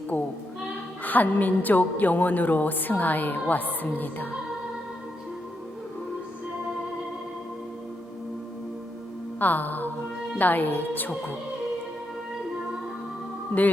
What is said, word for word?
있고 한민족 영원으로 승하해 왔습니다. 아, 나의 조국.